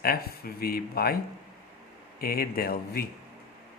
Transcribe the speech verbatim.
F V by A del V.